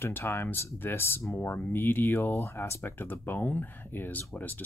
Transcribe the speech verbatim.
Oftentimes, this more medial aspect of the bone is what is